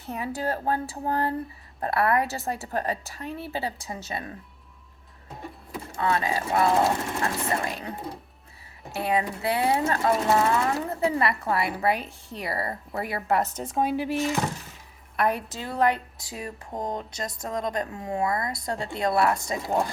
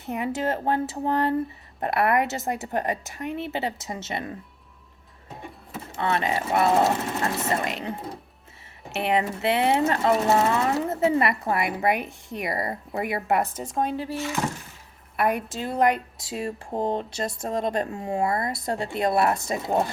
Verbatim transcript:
can do it one-to-one, but I just like to put a tiny bit of tension on it while I'm sewing. And then along the neckline right here, where your bust is going to be, I do like to pull just a little bit more so that the elastic will